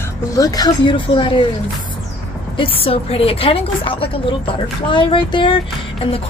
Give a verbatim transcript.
Look how beautiful that is. It's so pretty. It kind of goes out like a little butterfly right there, and the